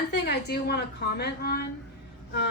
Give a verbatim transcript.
One thing I do want to comment on